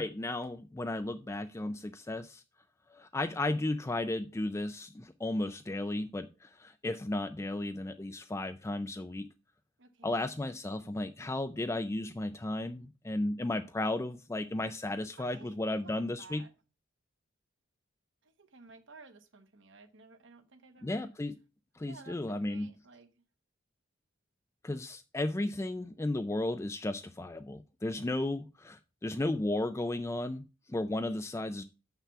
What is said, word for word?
Right now, when I look back on success, I I do try to do this almost daily, but if not daily, then at least five times a week. I'll Okay. ask myself, I'm like, how did I use my time? And am I proud of, like, am I satisfied with I what I've love done this week? that. I think I might borrow this one from you. I've never I don't think I've Yeah, ever please, please Yeah, that's do. I mean, great. Like, because everything in the world is justifiable. There's no, there's no war going on where one of the sides is